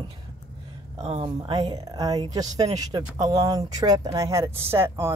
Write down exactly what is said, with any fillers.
Um, I, I just finished a, a long trip, and I had it set on